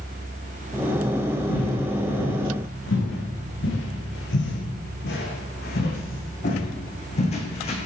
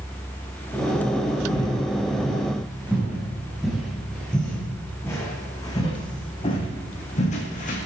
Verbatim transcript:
(no speech)